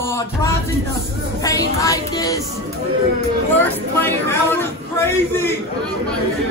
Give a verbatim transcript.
Oh, drops in the paint like this. Worst player on it. Crazy.